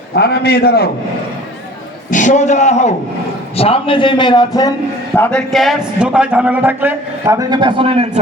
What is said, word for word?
আরামে দাঁড়াও, সোজা হও। সামনে যে মেয়েরা আছেন তাদের ক্যাটস জুতায় ঝামেলা থাকলে তাদেরকে পেছনে নেন।